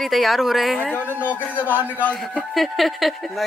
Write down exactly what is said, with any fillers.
तैयार हो रहे हैं। नौकरी से बाहर निकाल दो।